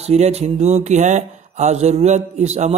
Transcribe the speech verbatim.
तस्वीरें हिंदुओं की है और ज़रूरत इस अमल